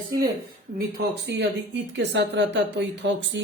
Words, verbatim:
इसीलिए मिथॉक्सी यदि इत के साथ रहता तो इथॉक्सी